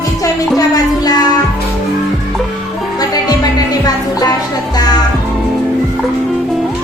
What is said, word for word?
मिरच्या मिरच्या बाजूला, बटाटे बटाटे बाजूला. श्रद्धा